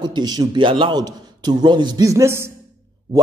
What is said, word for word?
Dangote should be allowed to run his business?